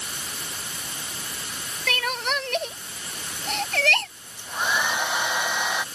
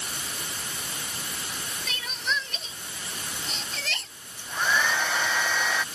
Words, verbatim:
(no speech)